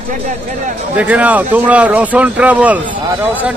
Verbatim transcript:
দেখে নাও তোমরা রওশন ট্রাভেলস।